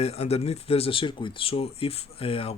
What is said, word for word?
underneath there's a circuit, so if uh,